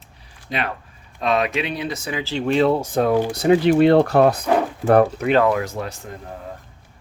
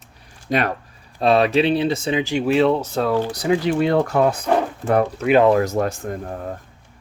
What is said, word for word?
Now, uh, getting into Synergy wheel. So Synergy wheel costs about three dollars less than uh,